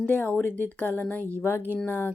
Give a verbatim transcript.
ಮುಂದೆ ಅವ್ರು ಇದ್ದಿದ್ದ ಕಾಲನ ಇವಾಗಿನ